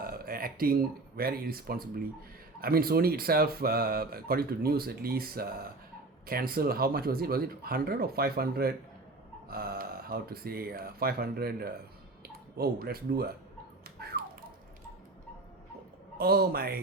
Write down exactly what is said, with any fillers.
uh, acting very irresponsibly. I mean, Sony itself, uh, according to news at least, uh, cancelled, how much was it? Was it one hundred or five hundred? Uh, how to say, uh, five hundred? Uh, oh, let's do a. Oh my